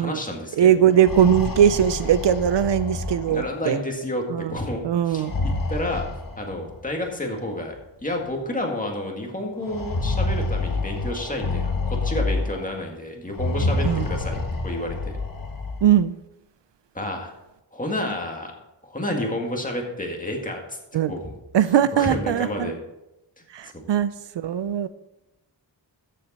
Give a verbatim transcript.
話したんですけど、英語でコミュニケーションしなきゃならないんですけど、ならないですよってこう、うん、言ったら、あの大学生の方が、いや僕らもあの日本語を喋るために勉強したいんで、こっちが勉強にならないんで日本語喋ってくださいってこう言われて、うん、まあほなほな日本語喋ってええかっつってこう、うん、僕の仲間でそう。あ、そう